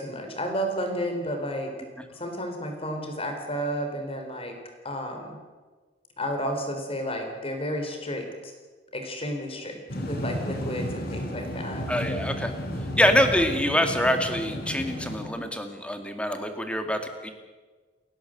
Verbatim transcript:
too much. I love London, but, like, sometimes my phone just acts up, and then, like, um, I would also say, like, they're very strict, extremely strict with, like, liquids and things like that. Oh, yeah, okay. Yeah, I know the U S are actually changing some of the limits on on the amount of liquid you're about to eat